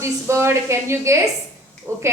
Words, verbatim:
This bird, can you guess? Okay.